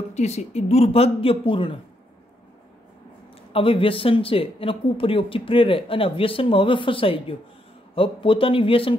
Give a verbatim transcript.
વ્યક્તિ છે એ દુર્ભાગ્યપૂર્ણ હવે વ્યસન છે એના કુપ્રયોગથી પ્રેરાય અને આ વ્યસનમાં હવે ફસાઈ ગયો, હવે પોતાની વ્યસન